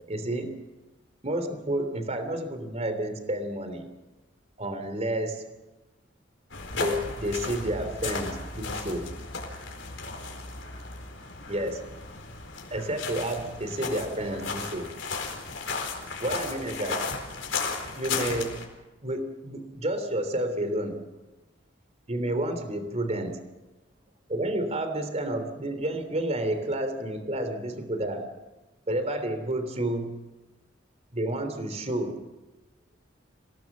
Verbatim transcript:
You see, most people, in fact, most people do not even spend money unless they, they see their friends do so. Yes, except they have they see their friends do so. What I mean is that you may, with, just yourself alone, you may want to be prudent. But when you have this kind of, when you, when you are in a class, in class with these people that wherever they go to, they want to show,